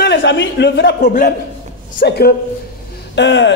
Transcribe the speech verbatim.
Les amis, le vrai problème, c'est que euh,